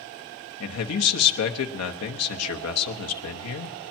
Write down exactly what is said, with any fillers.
And have you suspected nothing since your vessel has been here?